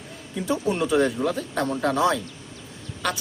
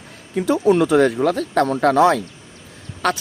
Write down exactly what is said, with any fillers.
কিন্তু উন্নত দেশগুলোতে তেমনটা নয়।